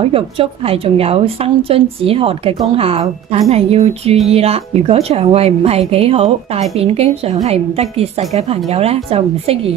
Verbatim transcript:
玉竹係仲有生津止渴嘅功效，但係要注意啦，如果腸胃唔係幾好，大便經常係唔得結實嘅朋友咧，就唔適宜